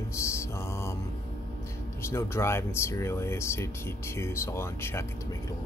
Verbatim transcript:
Um, there's no drive in serial A S C T two, so I'll uncheck it to make it a little